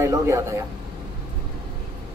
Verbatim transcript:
dialogue याद आया,